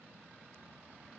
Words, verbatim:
(no speech)